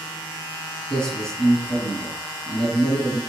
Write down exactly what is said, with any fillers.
This was infernal, and I've nobody